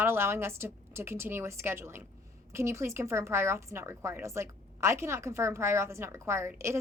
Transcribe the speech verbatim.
not allowing us to, to continue with scheduling. Can you please confirm prior auth is not required? I was like, I cannot confirm prior auth is not required. It